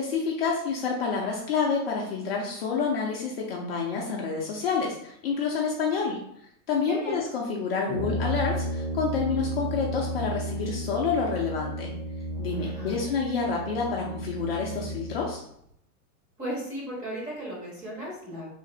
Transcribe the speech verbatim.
específicas y usar palabras clave para filtrar solo análisis de campañas en redes sociales, incluso en español. También puedes configurar Google Alerts con términos concretos para recibir solo lo relevante. Dime, ¿quieres una guía rápida para configurar estos filtros? Pues sí, porque ahorita que lo mencionas, la